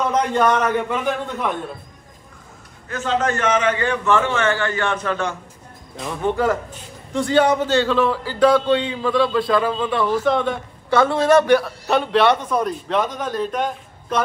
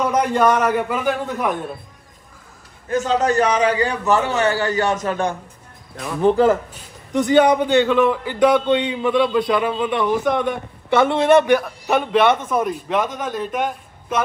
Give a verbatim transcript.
ਸਾਡਾ ਯਾਰ ਆ ਗਿਆ, ਪਹਿਲਾਂ ਤਾਂ ਇਹਨੂੰ ਦਿਖਾ ਜਰਾ। ਇਹ ਸਾਡਾ ਯਾਰ ਆ ਗਿਆ, ਬਾਹਰੋਂ ਆਏਗਾ ਯਾਰ ਸਾਡਾ ਮੁਕਲ। ਤੁਸੀਂ ਆਪ ਦੇਖ ਲਓ, ਏਡਾ ਕੋਈ ਮਤਲਬ ਬਸ਼ਰਮ ਬੰਦਾ ਹੋ ਸਕਦਾ। ਕੱਲ ਨੂੰ ਇਹਦਾ ਕੱਲ ਵਿਆਹ ਤਾਂ ਸੌਰੀ ਵਿਆਹ ਤਾਂ ਲੇਟ ਹੈ।